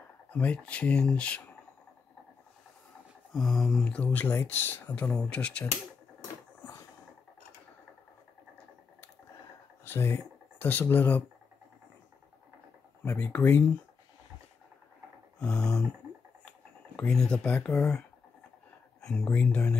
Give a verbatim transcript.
I might change um, those lights. I don't know just yet. See, this will lit up maybe green, um, green at the back there and green down